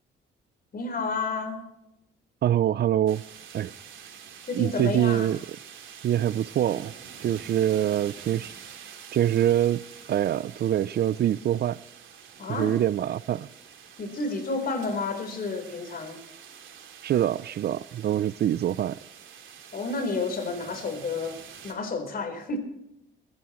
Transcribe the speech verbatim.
你好啊，h e l l o h e l l o 哎，最近怎么你最近样？最近还不错哦，就是平时平时，哎呀，都得需要自己做饭，就是有点啊，麻烦。你自己做饭的吗？就是平常。是的，是的，都是自己做饭。哦，那你有什么拿手的拿手菜？